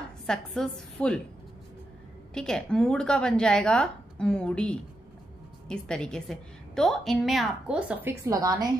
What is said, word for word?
Successful, ठीक है। Mood का बन जाएगा मूडी, इस तरीके से। तो इनमें आपको सफिक्स लगाने